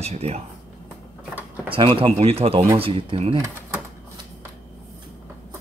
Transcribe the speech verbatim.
하셔야 돼요. 잘못하면 모니터가 넘어지기 때문에